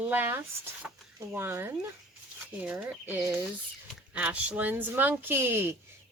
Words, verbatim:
last one here is Ashlyn's monkey.